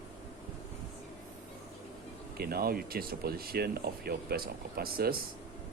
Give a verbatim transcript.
Okay, now you change the position of your best of compasses.